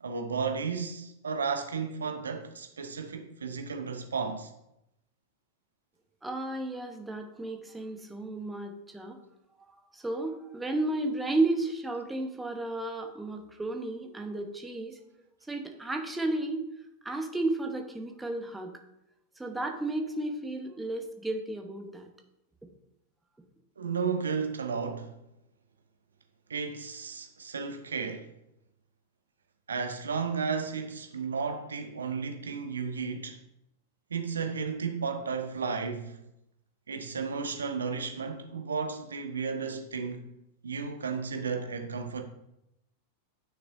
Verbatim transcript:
Our bodies are asking for that specific physical response. Ah, yes, that makes sense so much. uh. So, when my brain is shouting for a macaroni and the cheese, so it actually asking for the chemical hug. So that makes me feel less guilty about that. No guilt allowed. It's self care. As long as it's not the only thing you eat, it's a healthy part of life. It's emotional nourishment. What's the weirdest thing you considered a comfort?